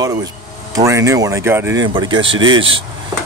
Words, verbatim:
I thought it was brand new when I got it in, but I guess it is.